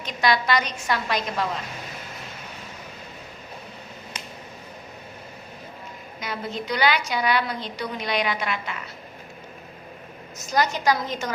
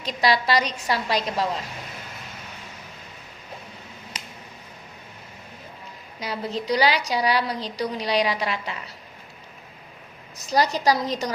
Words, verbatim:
Kita tarik sampai ke bawah. Nah, begitulah cara menghitung nilai rata-rata. Setelah kita menghitung